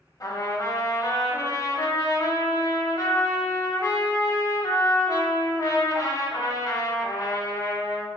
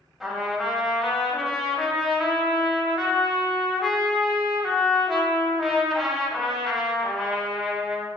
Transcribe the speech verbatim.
(no speech)